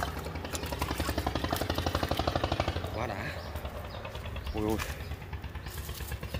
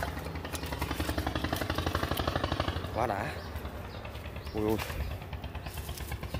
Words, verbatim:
Quá đã. Ui ui.